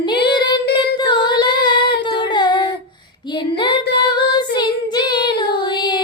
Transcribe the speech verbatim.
நீரண்டில் தோள தொட என்ன தவம் செஞ்சேனோ